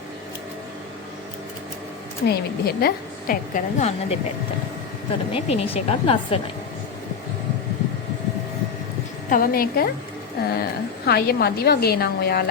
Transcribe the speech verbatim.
මේ විදිහට ටැග් කරගන්න දෙපැත්තම. එතකොට මේ ෆිනිෂ් එකත් ලස්සනයි. තව මේක හයිය මදි වගේ නම් ඔයාලා